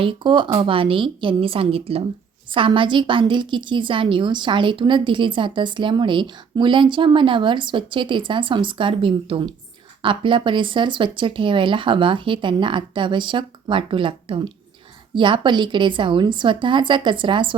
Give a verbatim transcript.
Micro अवाने यांनी सांगितलं. सामाजिक बांधिलकीची जाणीव शाळेतूनच दिली जात असल्यामुळे मुलांच्या मनावर स्वच्छतेचा संस्कार बिंबतो. आपला परिसर स्वच्छ ठेवायला हवा हे त्यांना अत्यावश्यक वाटू लागतं. या पलीकडे जाऊन स्वतःचा कचरा स्व